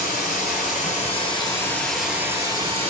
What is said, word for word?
(no speech)